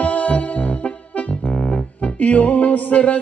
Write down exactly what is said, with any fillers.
Yo será